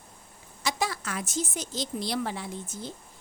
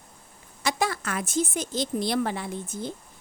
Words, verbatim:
अतः आज ही से एक नियम बना लीजिए